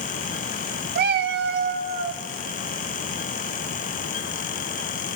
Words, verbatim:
(no speech)